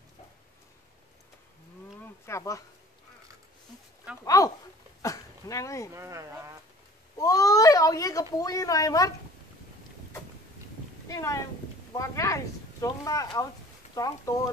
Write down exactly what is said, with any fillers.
แซ่บปะเอาเอานั่งเลยโอ้ยเอายี่กระปูยี่หน่อยมัดยี่หน่อยบอกง่ายสมมาเอาสองตัว